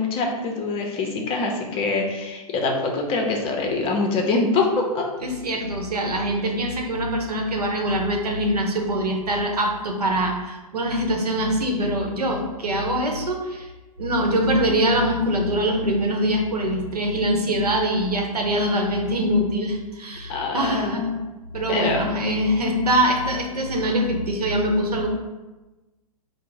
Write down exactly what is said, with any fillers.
muchas aptitudes físicas, así que yo tampoco creo que sobreviva mucho tiempo. Es cierto, o sea, la gente piensa que una persona que va regularmente al gimnasio podría estar apto para una situación así, pero yo que hago eso, no, yo perdería la musculatura los primeros días por el estrés y la ansiedad y ya estaría totalmente inútil. Ah, pero pero bueno, eh, está, este, este escenario ficticio ya me puso